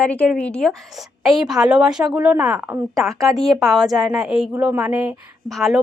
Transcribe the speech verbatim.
তারিখের ভিডিও। এই ভালোবাসাগুলো না টাকা দিয়ে পাওয়া যায় না, এইগুলো মানে ভালো